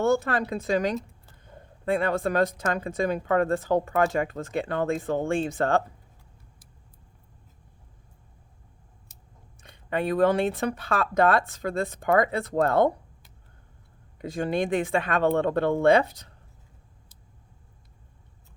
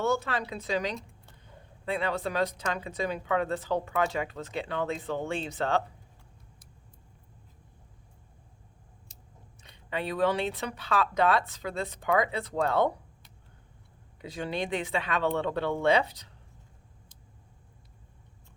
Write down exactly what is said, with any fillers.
A little time consuming. I think that was the most time consuming part of this whole project, was getting all these little leaves up. Now you will need some pop dots for this part as well, because you'll need these to have a little bit of lift.